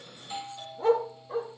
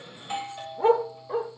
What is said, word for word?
(no speech)